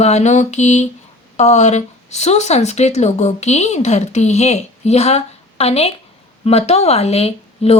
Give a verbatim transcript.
वानों की और सुसंस्कृत लोगों की धरती है। यह अनेक मतों वाले लोग